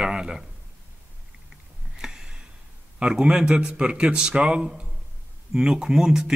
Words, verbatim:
ta'ala. Argumentet për këtë shkallë nuk mund të